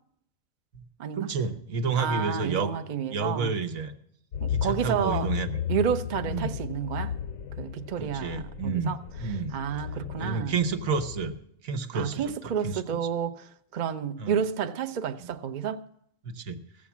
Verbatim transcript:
아닌가? 그렇지. 이동하기 아, 위해서 역, 이동하기 위해서. 역을 이제 기차 타고 거기서 이동해야 되거든. 유로스타를 탈 수 음, 있는 거야? 그 빅토리아 그렇지. 음, 거기서? 음. 아, 아니면 그렇구나. 킹스 크로스. 킹스 아, 크로스 킹스 좋다. 킹스 크로스. 크로스도 그런 어, 유로스타를 탈 수가 있어, 거기서? 그렇지.